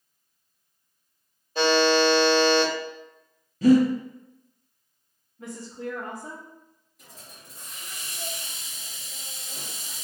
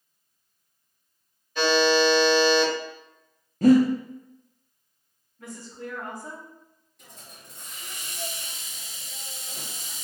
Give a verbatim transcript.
Missus Clear also?